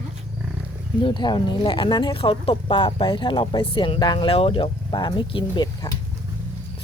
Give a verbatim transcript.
อยู่แถวนี้แหละอันนั้นให้เขาตบปลาไปถ้าเราไปเสียงดังแล้วเดี๋ยวปลาไม่กินเบ็ดค่ะ